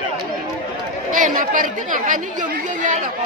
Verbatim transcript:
Eh, na parking a hani yo yo ya la.